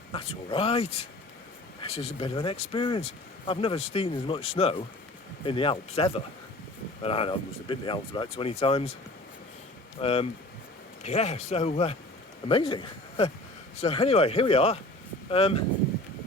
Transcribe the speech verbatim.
That's all right. This is a bit of an experience. I've never seen as much snow in the Alps ever. And I know I must have been in the Alps about twenty times. Um, yeah, so uh, amazing. So anyway, here we are. Um,